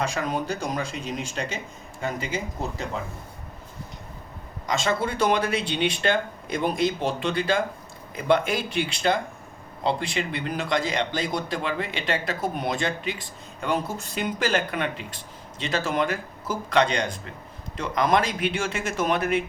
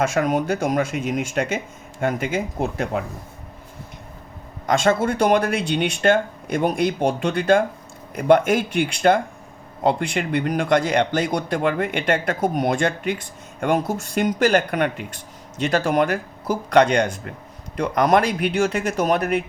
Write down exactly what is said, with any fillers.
ভাষার মধ্যে তোমরা সেই জিনিসটাকে এখান থেকে করতে পারবে। আশা করি তোমাদের এই জিনিসটা এবং এই পদ্ধতিটা বা এই ট্রিক্সটা অফিসের বিভিন্ন কাজে অ্যাপ্লাই করতে পারবে। এটা একটা খুব মজার ট্রিক্স এবং খুব সিম্পল একখানা ট্রিক্স, যেটা তোমাদের খুব কাজে আসবে। তো আমার এই ভিডিও থেকে তোমাদের এই